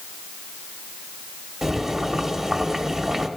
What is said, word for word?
(no speech)